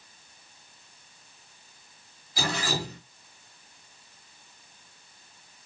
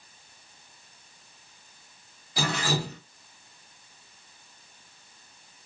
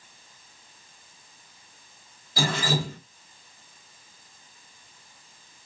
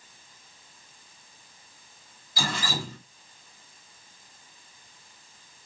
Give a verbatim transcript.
(no speech)